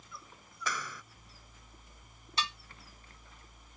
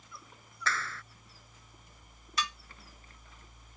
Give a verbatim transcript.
(no speech)